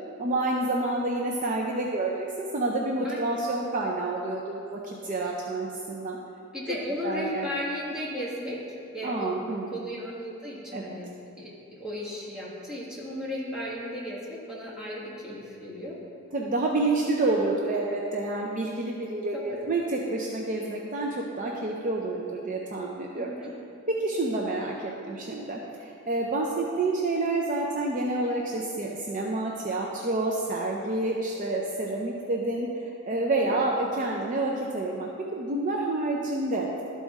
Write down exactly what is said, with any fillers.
Ama aynı zamanda yine sergide göreceksin. Sana da bir Aynen. motivasyon kaynağı oluyordur vakit yaratman açısından. Bir de Çok onun güzel gerçekten. rehberliğinde gezmek, eee, A! o o Hı. konuyu anladığı için, hani, Evet. eee, o işi yaptığı için onun rehberliğinde gezmek bana ayrı bir keyif veriyor. Tabii, daha bilinçli de oluyordur elbette, yani, bilgili biriyle Tabii. gezmek, tek başına gezmekten çok daha keyifli oluyordur diye tahmin Hı ediyorum. hı. Peki, şunu da merak ettim şimdi. Eee, bahsettiğin şeyler zaten genel olarak, işte, si sinema, tiyatro, sergi, işte, seramik dedin, eee, veya, eee, kendine vakit ayırmak. Peki, bunlar haricinde